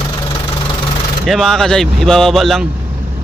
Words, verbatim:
Yan mga ka-jive, ibababa lang.